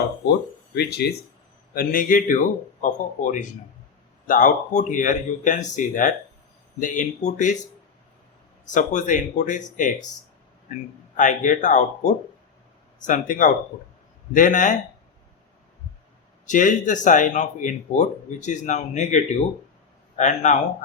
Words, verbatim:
output which is a negative of a original. The output here you can see that the input is, suppose the input is X and I get output something output. Then I change the sign of input which is now negative, and now